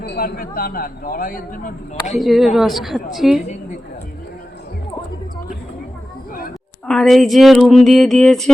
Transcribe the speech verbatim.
খেজুরের রস খাচ্ছি। আর এই যে রুম দিয়ে দিয়েছে